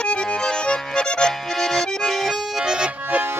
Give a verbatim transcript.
(no speech)